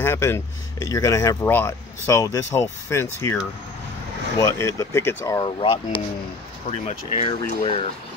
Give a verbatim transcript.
happen, you're going to have rot. So this whole fence here, what it, the pickets are rotten pretty much everywhere.